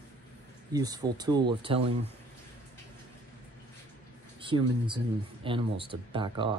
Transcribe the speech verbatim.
useful tool of telling humans and animals to back off.